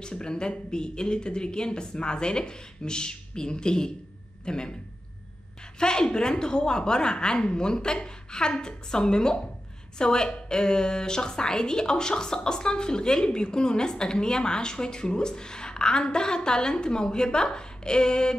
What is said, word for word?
لبس براندات بيقل تدريجيا بس مع ذلك مش بينتهي تماما. فالبراند هو عباره عن منتج حد صممه، سواء شخص عادي او شخص اصلا في الغالب بيكونوا ناس اغنياء معاها شويه فلوس، عندها تالنت موهبه